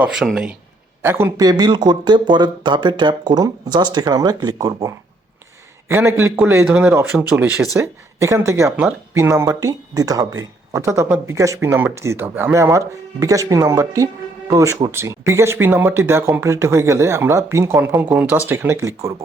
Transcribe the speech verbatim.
Option নেই। এখন pay বিল করতে পরের ধাপে ট্যাপ করুন, জাস্ট এখানে আমরা ক্লিক করব। এখানে ক্লিক করলে এই ধরনের অপশন চলে এসেছে। এখান থেকে আপনার পিন নাম্বারটি দিতে হবে, অর্থাৎ আপনার বিকাশ পিন নাম্বারটি দিতে হবে। আমি আমার বিকাশ পিন নাম্বারটি প্রবেশ করছি। বিকাশ পিন নাম্বারটি দেওয়া কমপ্লিট হয়ে গেলে আমরা পিন কনফার্ম করুন, জাস্ট এখানে ক্লিক করব।